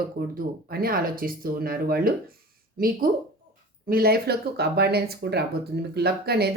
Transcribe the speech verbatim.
కూడదు అని ఆలోచిస్తూ ఉన్నారు వాళ్ళు. మీకు మీ లైఫ్లోకి ఒక అబాండెన్స్ కూడా రాబోతుంది. మీకు లక్ అనేది